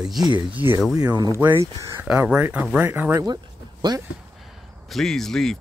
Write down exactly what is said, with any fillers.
Yeah, yeah, we on the way. All right, all right, all right. What? What? Please leave.